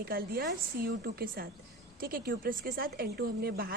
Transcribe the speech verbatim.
निकाल दिया सी you to के साथ, ठीक है। क्यू प्रेस के साथ एल टू हमने बाहर